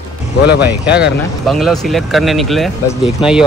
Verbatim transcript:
बोलो भाई क्या करना है? बंगलो सिलेक्ट करने निकले, बस देखना ही